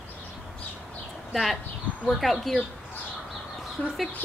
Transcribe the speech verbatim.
that workout gear perfect